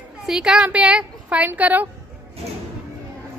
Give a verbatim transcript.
सी कहाँ पे है? फाइंड करो।